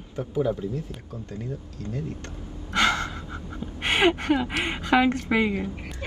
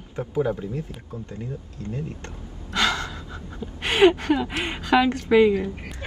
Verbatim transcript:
Esto es pura primicia, es contenido inédito. Hank Spager.